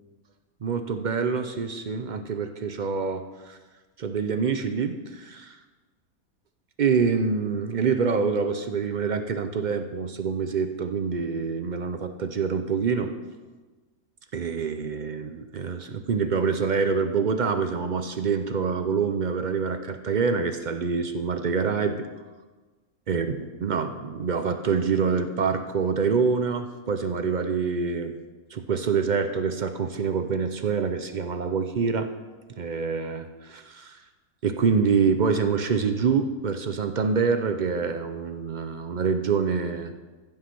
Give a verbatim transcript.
Molto bello, sì, sì, anche perché c'ho, c'ho degli amici lì. E, mm, e lì però ho avuto la possibilità di rimanere anche tanto tempo, sono stato un mesetto, quindi me l'hanno fatta girare un pochino. E, e quindi abbiamo preso l'aereo per Bogotà, poi siamo mossi dentro la Colombia per arrivare a Cartagena, che sta lì sul Mar dei Caraibi. E no, abbiamo fatto il giro del parco Tayrona, poi siamo arrivati su questo deserto che sta al confine col Venezuela, che si chiama La Guajira. eh, e quindi poi siamo scesi giù verso Santander, che è un- una regione